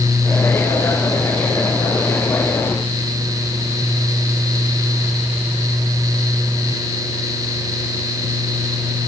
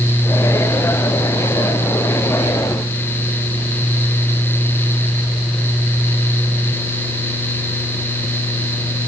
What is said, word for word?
(no speech)